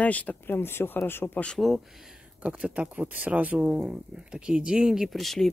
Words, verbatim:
Знаешь, так прям все хорошо пошло. Как-то так вот сразу такие деньги пришли.